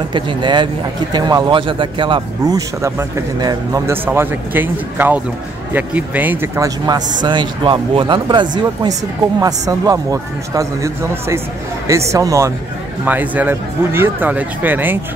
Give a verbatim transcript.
Branca de Neve. Aqui tem uma loja daquela bruxa da Branca de Neve. O nome dessa loja é Candy Cauldron. E aqui vende aquelas maçãs do amor. Lá no Brasil é conhecido como maçã do amor. Aqui nos Estados Unidos eu não sei se esse é o nome. Mas ela é bonita, olha, é diferente.